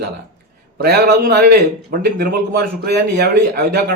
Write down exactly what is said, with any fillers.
झाला. प्रयागराजहून आलेले पंडित निर्मलकुमार शुक्र यांनी यावेळी अयोध्या